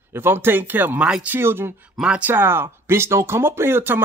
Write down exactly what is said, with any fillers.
If I'm taking care of my children, my child, bitch, don't come up in here talking about